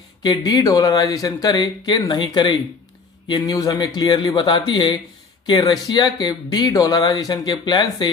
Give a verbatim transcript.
कि D dollarisation करे कि नहीं करे। ये न्यूज हमें क्लियरली बताती है कि रशिया के डी डॉलराइजेशन के प्लान से